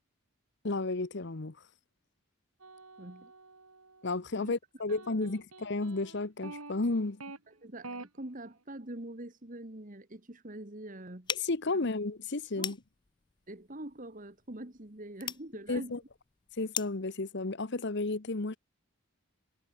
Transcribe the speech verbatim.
La vérité, l'amour. Ok. Mais après, en fait, ça dépend des expériences de chacun, je pense. C'est ça. Quand t'as pas de mauvais souvenirs et tu choisis euh, Si, si, quand même. Si, si. et pas encore euh, traumatisé de C'est l'âge. ça. C'est ça, ben, c'est ça. Mais en fait, la vérité, moi,